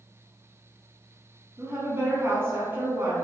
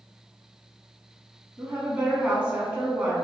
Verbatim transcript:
You'll have a better house after a while.